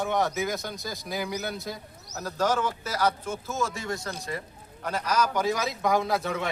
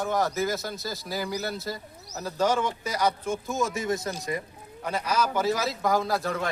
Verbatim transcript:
આ અધિવેશન છે સ્નેહ મિલન છે અને દર વખતે આ ચોથું અધિવેશન છે અને આ પારિવારિક ભાવના જળવાય